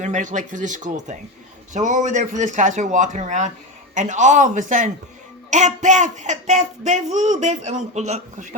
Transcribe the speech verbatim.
Medical Lake for this school thing. So we're over there for this class, we're walking around, and all of a sudden, F, F, F, F, Bevu, Bevu.